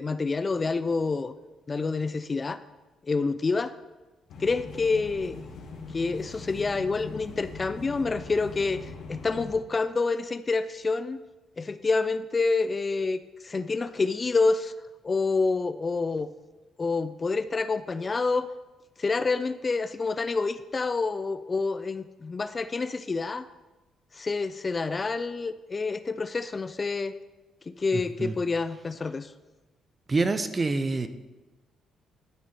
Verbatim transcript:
material o de algo de, algo de necesidad evolutiva, ¿crees que, que eso sería igual un intercambio? Me refiero a que estamos buscando en esa interacción efectivamente eh, sentirnos queridos o, o, o poder estar acompañados. ¿Será realmente así como tan egoísta o, o en base a qué necesidad se, se dará el, eh, este proceso? No sé, ¿qué, qué, qué podrías pensar de eso? Vieras que